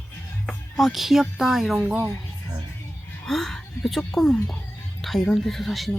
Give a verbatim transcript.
아 귀엽다 이런 거. 헉, 이거 조그만 거 다 이런 데서 사시나